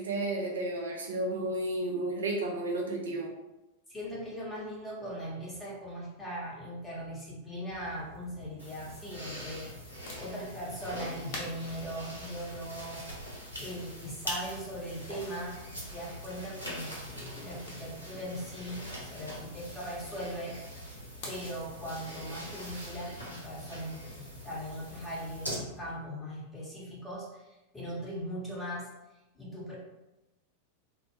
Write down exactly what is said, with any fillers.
Debió haber sido muy, muy rica, muy nutritiva. Siento que es lo más lindo cuando empieza como esta interdisciplina, ¿cómo se diría? Sí, entre otras personas, ingenieros, biólogos, eh, que saben sobre el tema, te das cuenta que la arquitectura en sí, o sea, el arquitecto resuelve, pero cuanto más te vinculas con personas que están en otras áreas, campos más específicos, te nutrís mucho más y tu